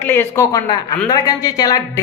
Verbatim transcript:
వేసుకోకుండా అందరికంటే చాలా